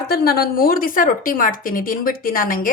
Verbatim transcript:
ಅದ್ರಲ್ಲಿ ನಾನೊಂದು ಮೂರು ದಿವಸ ರೊಟ್ಟಿ ಮಾಡ್ತೀನಿ ತಿನ್ಬಿಡ್ತೀನಿ ನನಗೆ